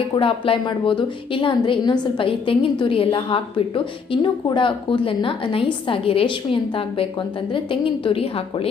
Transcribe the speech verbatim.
ಕೂಡ ಅಪ್ಲೈ ಮಾಡ್ಬೋದು. ಇಲ್ಲ ಅಂದರೆ ಇನ್ನೊಂದು ಸ್ವಲ್ಪ ಈ ತೆಂಗಿನ ತುರಿ ಎಲ್ಲ ಹಾಕಿಬಿಟ್ಟು ಇನ್ನೂ ಕೂಡ ಕೂದಲನ್ನು ನೈಸಾಗಿ ರೇಷ್ಮೆ ಅಂತ ಆಗಬೇಕು ಅಂತಂದರೆ ತೆಂಗಿನ ತುರಿ ಹಾಕ್ಕೊಳ್ಳಿ.